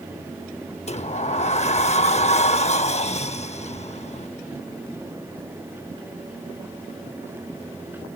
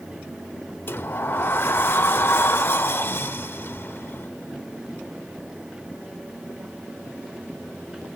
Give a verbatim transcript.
(no speech)